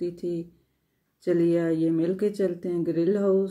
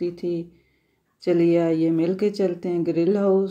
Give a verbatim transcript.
सकती थी। चलिए आइए मिल के चलते हैं ग्रिल हाउस।